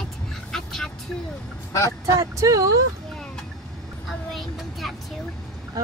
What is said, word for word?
A tattoo. A tattoo? Yeah. A random tattoo.